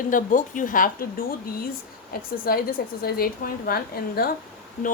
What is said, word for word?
in the book you have to do these exercise this exercise eight point one in the